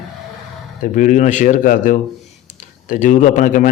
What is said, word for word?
ਤੇ ਵੀਡੀਓ ਨੂੰ ਸ਼ੇਅਰ ਕਰ ਦਿਓ ਤੇ ਜ਼ਰੂਰ ਆਪਣਾ ਕਮੈਂਟ